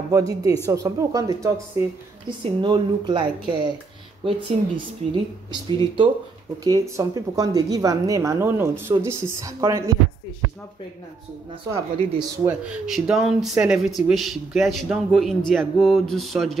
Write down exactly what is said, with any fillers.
body day. So some people come they talk say this thing no look like uh, waiting be spirit spirito. Okay, some people come they give her name. I don't know. So this is currently her stage. She's not pregnant. So now so her body they swear. She don't sell everything where she get. She don't go India, go do surgery.